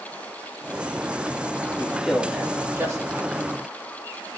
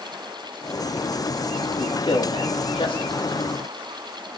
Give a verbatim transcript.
Keep filming. Just